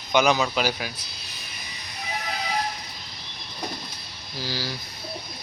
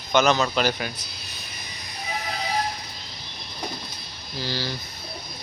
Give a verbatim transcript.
Follow ಮಾಡ್ಕೊಳ್ಳಿ friends.